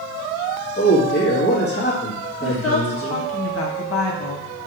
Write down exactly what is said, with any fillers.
Oh dear, what has happened? We felt talking about the Bible.